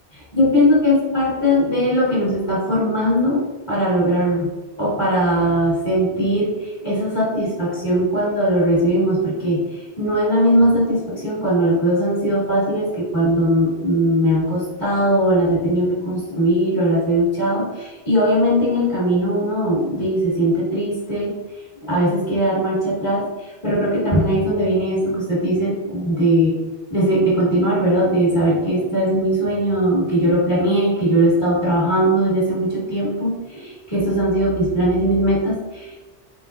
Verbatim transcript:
Yo pienso que es parte de lo que nos está formando para lograrlo o para sentir esa satisfacción cuando lo recibimos, porque no es la misma satisfacción cuando las cosas han sido fáciles que cuando mm, me han costado o las he tenido que construir o las he luchado. Y obviamente en el camino uno di, se siente triste, a veces quiere dar marcha atrás, pero creo que también ahí es donde viene esto que usted dice de, de, de continuar, ¿verdad? De saber que este es mi sueño, que yo lo planeé, que yo lo he estado trabajando desde hace mucho tiempo, que estos han sido mis planes y mis metas.